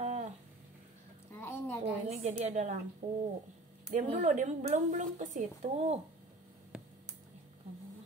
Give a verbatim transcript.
Nyalain ya guys. Oh, ini jadi ada lampu. Diam dulu, diam belum belum ke situ.